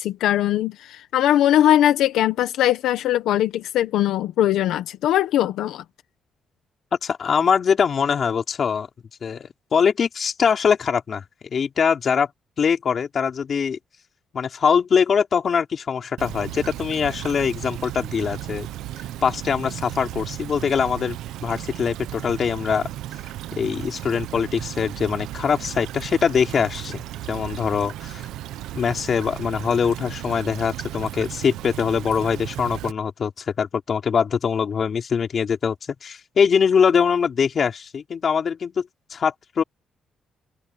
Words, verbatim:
কারণ আমার মনে হয় না যে ক্যাম্পাস লাইফে আসলে পলিটিক্সের কোনো প্রয়োজন আছে। তোমার কি মতামত? আচ্ছা, আমার যেটা মনে হয় বুঝছো, যে পলিটিক্সটা আসলে খারাপ না। এইটা যারা প্লে করে তারা যদি মানে ফাউল প্লে করে তখন আর কি সমস্যাটা হয়, যেটা তুমি আসলে এক্সাম্পলটা দিলা যে পাস্টে আমরা সাফার করছি। বলতে গেলে আমাদের ভার্সিটি লাইফের টোটালটাই আমরা এই স্টুডেন্ট পলিটিক্সের যে মানে খারাপ সাইডটা সেটা দেখে আসছি। যেমন ধরো ম্যাচে মানে হলে ওঠার সময় দেখা যাচ্ছে তোমাকে সিট পেতে হলে বড় ভাইদের শরণাপন্ন হতে হচ্ছে, তারপর তোমাকে বাধ্যতামূলক ভাবে মিছিল মিটিং এ যেতে হচ্ছে। এই জিনিসগুলো যেমন আমরা দেখে আসছি, কিন্তু আমাদের কিন্তু ছাত্র